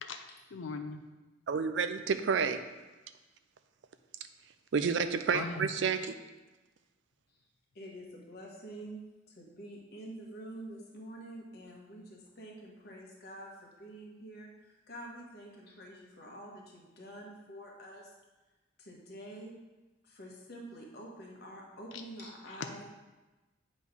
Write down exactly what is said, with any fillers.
Good morning. Are we ready to pray? Would you like to pray for us, Jackie? It is a blessing to be in the room this morning, and we just thank and praise God for being here. God, we thank and praise you for all that you've done for us today, for simply opening our opening our eyes